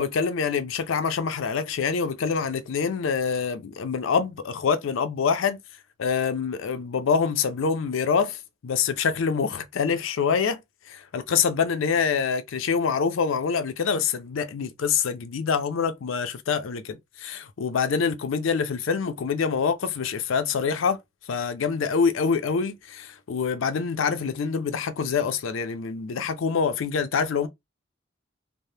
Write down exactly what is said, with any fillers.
بيتكلم يعني بشكل عام عشان ما احرقلكش يعني. وبيتكلم عن اتنين آه، من اب اخوات من اب واحد. آم، باباهم ساب لهم ميراث بس بشكل مختلف شوية. القصة تبان ان هي كليشيه ومعروفة ومعمولة قبل كده، بس صدقني قصة جديدة عمرك ما شفتها قبل كده. وبعدين الكوميديا اللي في الفيلم كوميديا مواقف مش افيهات صريحة، فجامدة قوي قوي قوي. وبعدين انت عارف الاتنين دول بيضحكوا ازاي اصلا، يعني بيضحكوا هما واقفين كده، انت عارف لهم.